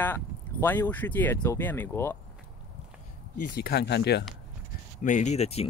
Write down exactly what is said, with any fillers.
环游世界，走遍美国，一起看看这美丽的景。